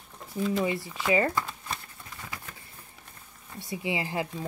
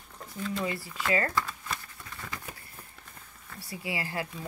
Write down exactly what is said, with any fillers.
Noisy chair. I was thinking I had more.